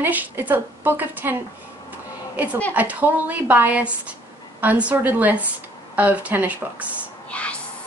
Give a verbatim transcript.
It's a book of ten, it's a totally biased, unsorted list of ten-ish books.